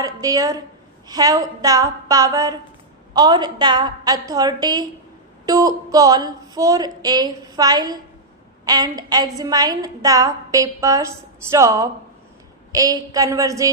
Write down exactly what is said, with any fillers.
there have the power or the authority to call for a file and examine the papers. Stop. A conversation